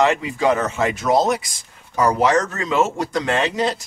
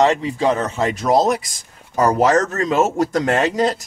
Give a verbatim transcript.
We've got our hydraulics, our wired remote with the magnet,